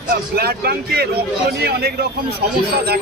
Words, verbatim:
blood ব্যাংকে রক্ত নিয়ে অনেক রকম সমস্যা